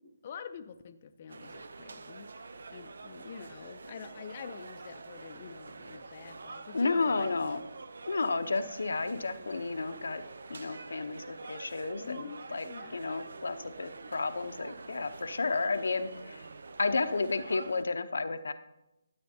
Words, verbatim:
a lot of people think their families are crazy. And, you know, I don't, I, I don't use that word in, you know, in a bad way. No, no. No, just, yeah, you definitely, you know, got, you know, families with issues and, like, you know, lots of big problems. Like, yeah, for sure. I mean, I definitely think people identify with that.